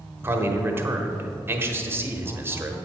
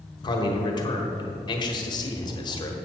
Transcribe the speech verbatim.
Carlini returned, anxious to see his visitor.